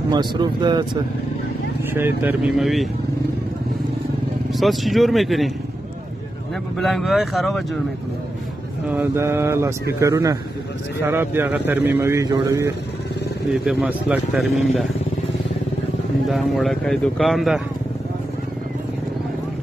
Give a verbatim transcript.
مصروف ده څه شاید ترمیموي. استاد چی جور میکنی؟ نه بلنگوهای خراب جور میکنی. دا لاسپیکرونه خراب دی هغه ترمیموي جوړوي. دې مسلک ترمیم ده. دا موړکای دکان ده.